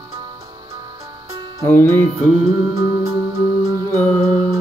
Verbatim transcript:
Only fools